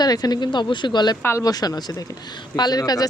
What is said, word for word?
আর এখানে কিন্তু অবশ্যই গলায় পাল বসানো আছে, দেখেন পালের কাজ